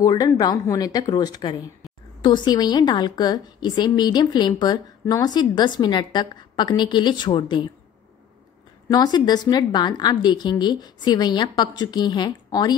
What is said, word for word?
Golden brown होने तक roast करें। तो सेवइयाँ डालकर इसे मीडियम फ्लेम पर नौ से दस मिनट तक पकने के लिए छोड़ दें। नौ से दस मिनट बाद आप देखेंगे सेवइयाँ पक चुकी हैं और